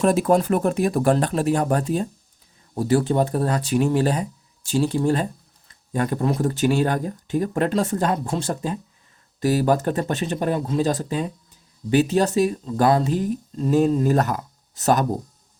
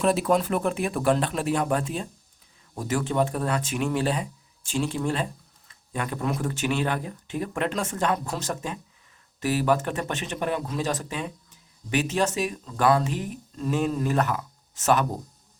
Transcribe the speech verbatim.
नदी कौन फ्लो करती है, तो गंडक नदी यहाँ बहती है। उद्योग की बात करते हैं, यहाँ चीनी मिलें हैं, चीनी की मिल है, यहाँ के प्रमुख उद्योग चीनी ही रह गया। ठीक है, पर्यटन स्थल जहाँ घूम सकते हैं तो ये बात करते हैं पश्चिम चंपारण, आप घूमने जा सकते हैं। बेतिया से गांधी ने नीलहा साहबो